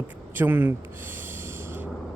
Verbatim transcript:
지금